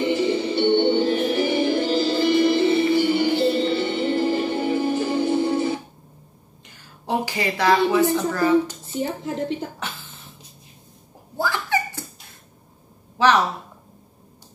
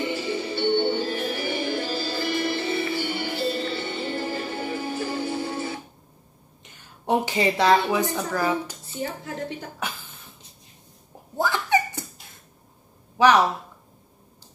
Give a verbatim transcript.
Okay, that was abrupt. Siap hadapi tak? What? Wow.